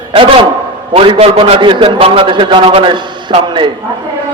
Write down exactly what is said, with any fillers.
এবং পরিকল্পনা দিয়েছেন বাংলাদেশের জনগণের সামনে।